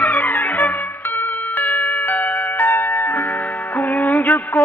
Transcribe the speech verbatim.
कुंज को